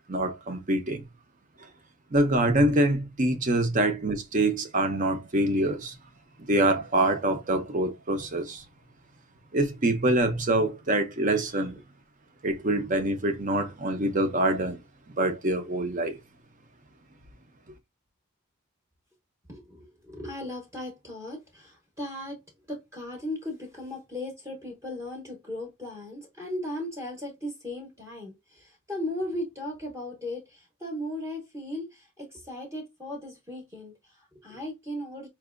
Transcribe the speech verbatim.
not competing. The garden can teach us that mistakes are not failures, they are part of the growth process. If people observe that lesson, it will benefit not only the garden but their whole life. I love that thought that the garden could become a place where people learn to grow plants and themselves at the same time. The more we talk about it, the more I feel excited for this weekend. I can al-